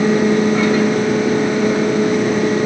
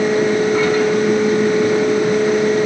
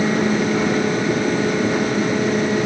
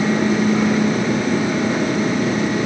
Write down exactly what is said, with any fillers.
(no speech)